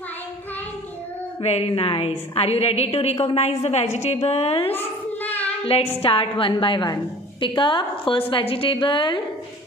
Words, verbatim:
Fine, thank you. Very nice. Are you ready to recognize the vegetables? Yes, ma'am. Let's start one by one. Pick up first vegetable.